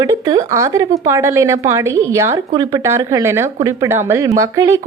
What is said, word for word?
அடுத்து ஆதரவு பாடல் என பாடி யார் குறிப்பிட்டார்கள் என குறிப்பிடாமல் மக்களை